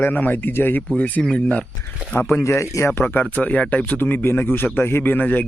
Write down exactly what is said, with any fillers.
सगळ्यांना माहिती जी आहे ही पुरेशी मिळणार. आपण जे या प्रकारचं या टाईपचं तुम्ही बेनं घेऊ शकता. हे बेनं जे